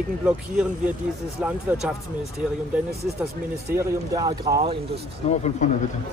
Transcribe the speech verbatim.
Blockieren wir dieses Landwirtschaftsministerium, denn es ist das Ministerium der Agrarindustrie. Nochmal von vorne bitte.